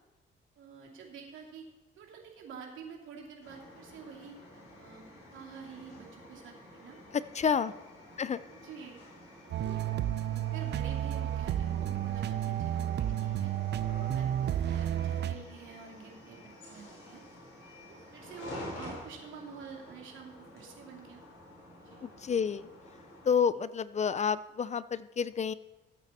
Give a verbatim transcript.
अ, जब देखा कि म्यूट लगने के बाद भी मैं थोड़ी देर बाद फिर से वही अ, हाहा-ही-ही बच्चों के साथ खेलना। अच्छा। जी। तो फिर बड़े भी हो गया है, उनको भी पता चल गया चलो अभी ठीक है, और अगर बच्चे खेलते हैं और गिरते पिटते रहते हैं, तो फिर से वो अ, खुशनुमा माहौल अ, शाम को फिर से बन गया। जी। जी। तो मतलब आप वहाँ पर गिर गईं